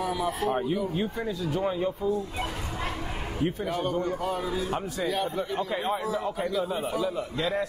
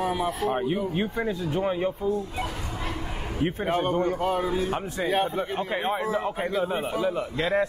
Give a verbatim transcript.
My food, All right, you you finish enjoying your food. You finish enjoying your food. I'm just saying. Yeah, look, okay, all right, look, okay, look, look, look, look, look. That ass